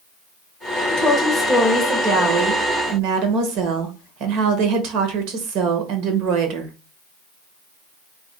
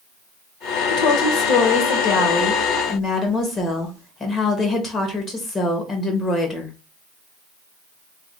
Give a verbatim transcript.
told him stories of Dowey and Mademoiselle and how they had taught her to sew and embroider.